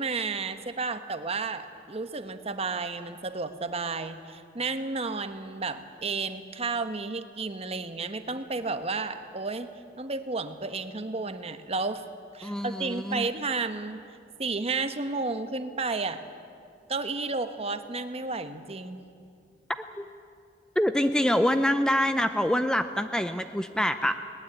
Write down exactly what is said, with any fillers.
มาใช่ป่ะแต่ว่ารู้สึกมันสบายไงมันสะดวกสบายนั่งนอนแบบเอนข้าวมีให้กินอะไรอย่างเงี้ยไม่ต้องไปแบบว่าโอ๊ยต้องไปห่วงตัวเองข้างบนน่ะแล้วอืเอาจริงไปทมานสี่ห้าชั่วโมงขึ้นไปอ่ะเก้าอี้โลคอสนั่งไม่ไหวจริงแต่จริงๆอ่ะอ้วนนั่งได้นะเพราะอ้วนหลับตั้งแต่ยังไม่พุชแบกอ่ะ